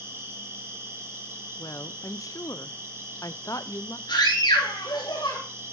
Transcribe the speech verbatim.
Well, I'm sure. I thought you liked.